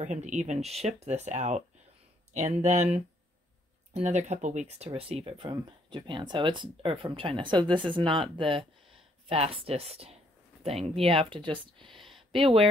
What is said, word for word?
for him to even ship this out, and then another couple weeks to receive it from Japan. So it's, or from China. So this is not the fastest thing. You have to just be aware